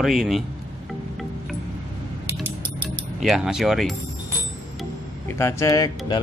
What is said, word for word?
ori ini. Ya, masih ori. Kita cek dalam